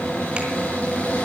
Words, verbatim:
(no speech)